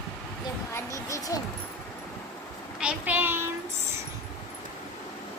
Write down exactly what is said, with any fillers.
hi friends,